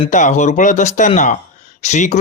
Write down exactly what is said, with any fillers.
जनता होरपळत असताना श्रीकृष्ण